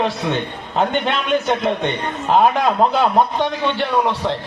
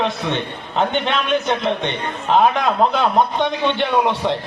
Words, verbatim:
వస్తుంది, అన్ని families settle అవుతాయి, ఆడ మగ మొత్తానికి ఉద్యోగాలు వస్తాయి.